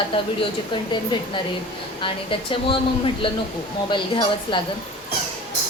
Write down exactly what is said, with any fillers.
आता व्हिडिओचे कंटेंट भेटणार आहेत आणि त्याच्यामुळं मग म्हटलं नको मोबाईल घ्यावाच लागेल.